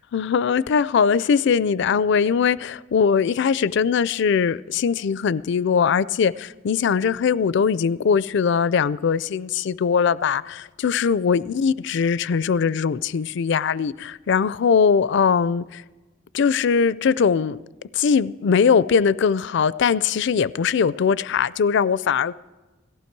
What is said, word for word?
太好了，谢谢你的安慰。因为我一开始真的是心情很低落，而且你想这黑五都已经过去了两个星期多了吧，就是我一直承受着这种情绪压力，然后，嗯，就是这种既没有变得更好，但其实也不是有多差，就让我反而